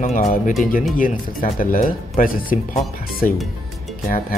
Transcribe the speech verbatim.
nó ngồi bị tiền dưới nước dương là từ lỡ present simple passive cái